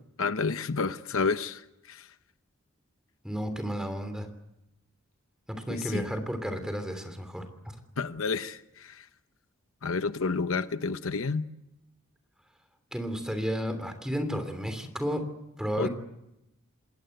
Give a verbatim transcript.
Ándale, para saber. No, qué mala onda. No, pues no hay Pues que sí, viajar por carreteras de esas, mejor. ándale. A ver, otro lugar que te gustaría. ¿Qué me gustaría aquí dentro de México? O, Probable.